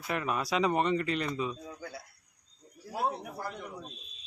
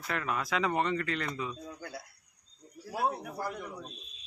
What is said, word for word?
ആശാന്റെ മുഖം കിട്ടിയില്ല എന്തോ